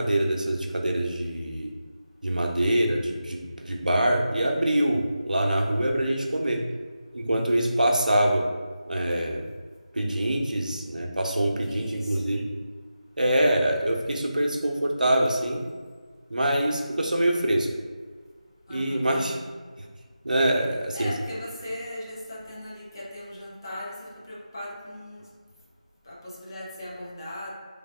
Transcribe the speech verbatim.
cadeira dessas de cadeiras de, de madeira, de, de, de bar, e abriu lá na rua para a gente comer. Enquanto isso passava é, pedintes, né? Passou um pedinte inclusive. É, eu fiquei super desconfortável assim, mas porque eu sou meio fresco. E, mas, né, assim... É, porque você já está tendo ali, quer ter um jantar, você fica preocupado com a possibilidade de ser abordado.